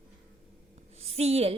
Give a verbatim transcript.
Cl